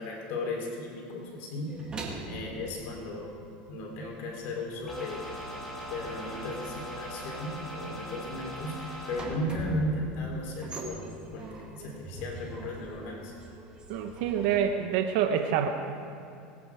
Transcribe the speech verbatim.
actores químicos o así, eh, es cuando no tengo que hacer uso de, de herramientas de simulación o documentos, pero nunca he intentado hacerlo con inteligencia artificial, recursos neuronales. Sí, debe, de hecho, echar